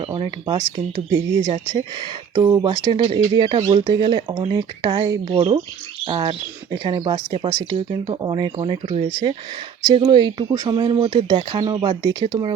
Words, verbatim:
অনেক বাস কিন্তু বেরিয়ে যাচ্ছে। তো বাস স্ট্যান্ডের এরিয়াটা বলতে গেলে অনেকটাই বড়, আর এখানে বাস ক্যাপাসিটিও কিন্তু অনেক অনেক রয়েছে, যেগুলো এইটুকু সময়ের মধ্যে দেখানো বা দেখে তোমরা